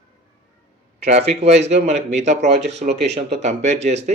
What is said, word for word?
traffic వైజ్గా మనకి మిగతా ప్రాజెక్ట్స్ లొకేషన్తో కంపేర్ చేస్తే